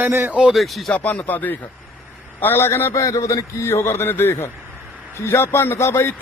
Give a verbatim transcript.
ਇਹਨੇ ਉਹ ਦੇਖ ਸ਼ੀਸ਼ਾ ਭੰਨਤਾ ਦੇਖ। ਅਗਲਾ ਕਹਿੰਦਾ ਭੈਣ ਚੋ ਪਤਾ ਨੀ ਕੀ ਉਹ ਕਰਦੇ ਨੇ ਦੇਖ ਸ਼ੀਸ਼ਾ ਭੰਨਤਾ ਬਾਈ।